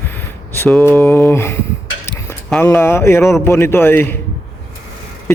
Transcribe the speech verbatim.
So ang uh, error po nito ay